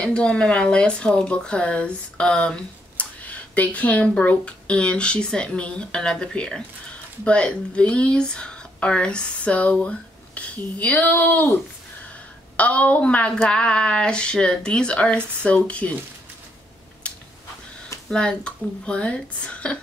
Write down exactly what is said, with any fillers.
I'm doing them in my last haul because um they came broke and she sent me another pair. But these are so cute. Oh my gosh, these are so cute. Like, what?